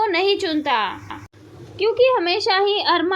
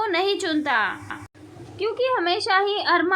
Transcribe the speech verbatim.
नहीं चुनता, क्योंकि हमेशा ही अरमान